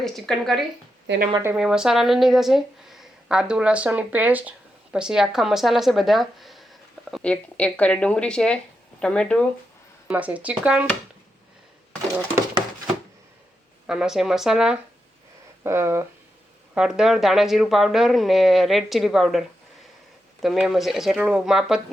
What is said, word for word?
Chicken કરી તેના માટે મેં મસાલા લઈ લીધા છે, આદુ લસણની પેસ્ટ, પછી આખા મસાલા છે બધા, એક એક કરી ડુંગળી છે, ટમેટું, આમાં છે ચિકન, આમાં છે મસાલા, હળદર, ધાણા જીરું પાવડર ને રેડ ચીલી પાવડર. તો મેં જેટલું માપ